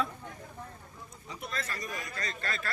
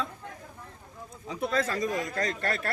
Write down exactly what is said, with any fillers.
आणि तो काय सांगत काय काय